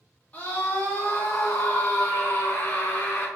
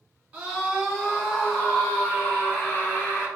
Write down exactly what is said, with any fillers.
(no speech)